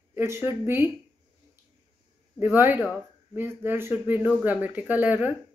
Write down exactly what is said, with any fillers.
it should be devoid of, means there should be no grammatical error,